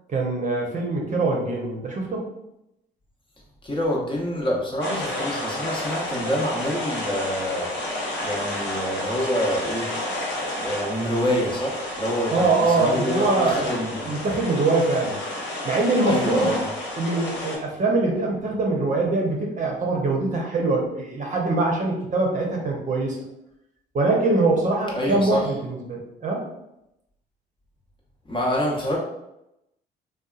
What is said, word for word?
كان آه، فيلم كيرة والجن ده شفته؟ كيرة والجن لا بصراحة مشفتوش، بس أنا سمعت إن ده معمول آه، يعني اللي هو إيه آه، من رواية صح؟ اللي هو اه كان اه اللي إسرائيل هو أخد ال- متاخد من روايه فعلا، مع ان أيوه المفروض أه ان الافلام اللي بتبقى متاخده من الروايات دي بتبقى يعتبر جودتها حلوه الى حد ما عشان الكتابه بتاعتها كانت كويسه، ولكن هو بصراحه أيوه فيلم محبط صح. بالنسبه لي. اه ما أنا اتفرجت